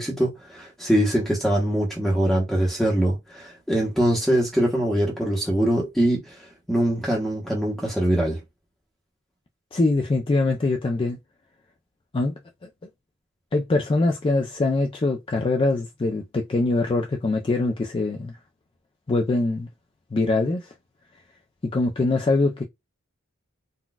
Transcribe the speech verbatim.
éxito si dicen que estaban mucho mejor antes de serlo. Entonces creo que me voy a ir por lo seguro y nunca, nunca, nunca ser viral. Sí, definitivamente yo también. Aunque hay personas que se han hecho carreras del pequeño error que cometieron que se vuelven virales y como que no es algo que